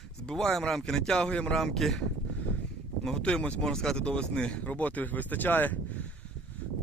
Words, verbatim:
Збиваємо рамки, натягуємо рамки. Ми готуємось, можна сказати, до весни. Роботи вистачає.